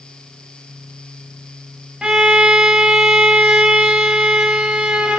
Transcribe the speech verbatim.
(no speech)